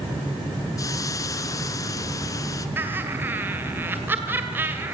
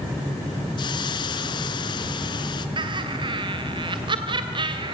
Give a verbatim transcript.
(no speech)